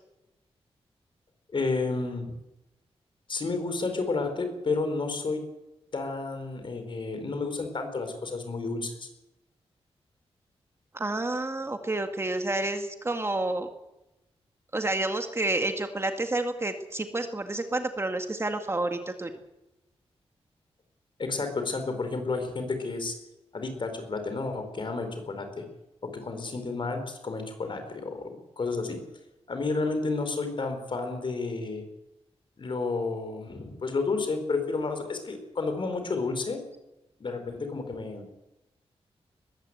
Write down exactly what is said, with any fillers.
Em, sí me gusta el chocolate, pero no soy tan, eh, eh, no me gustan tanto las cosas muy dulces. Ah, ok, ok, o sea, eres como, o sea, digamos que el chocolate es algo que sí puedes comer de vez en cuando, pero no es que sea lo favorito tuyo. Exacto, exacto. Por ejemplo, hay gente que es adicta al chocolate, ¿no? O que ama el chocolate, o que cuando se sienten mal, pues comen chocolate, o cosas así. A mí realmente no soy tan fan de lo, pues lo dulce, prefiero más. Es que cuando como mucho dulce, de repente como que me,